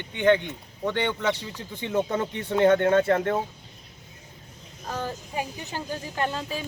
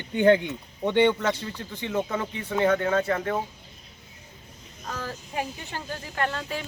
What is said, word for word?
ਕੀਤੀ ਹੈਗੀ ਉਹਦੇ ਉਪਲਕਸ਼ ਵਿੱਚ ਤੁਸੀਂ ਲੋਕਾਂ ਨੂੰ ਕੀ ਸੁਨੇਹਾ ਦੇਣਾ ਚਾਹੁੰਦੇ ਹੋ? Thank you Shankar ji. ਪਹਿਲਾਂ ਤੇ